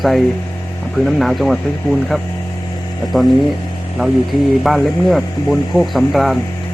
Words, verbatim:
ใส่อำเภอน้ำหนาวจังหวัดเพชรบูรณ์ครับและตอนนี้เราอยู่ที่บ้านเล็บเงือกตำบลโคกสำราญ